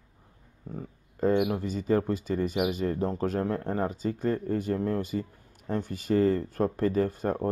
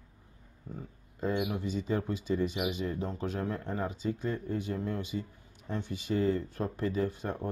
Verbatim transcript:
et nos visiteurs puissent télécharger. Donc je mets un article et je mets aussi un fichier soit P D F, soit